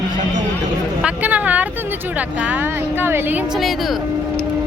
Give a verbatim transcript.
పక్కన హారతి ఉంది చూడక్క, ఇంకా వెలిగించలేదు.